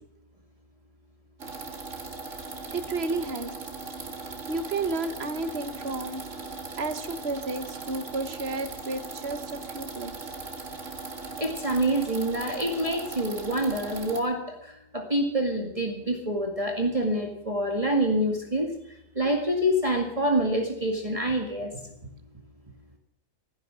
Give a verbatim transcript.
It really has. You can learn anything from astrophysics to crochet with just a few clicks. It's amazing. Uh, it makes you wonder what uh, people did before the internet for learning new skills, libraries, and formal education, I guess.